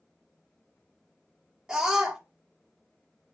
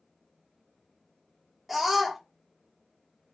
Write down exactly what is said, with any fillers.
Ah!